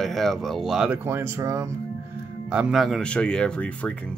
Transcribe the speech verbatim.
I have a lot of coins from. I'm not going to show you every freaking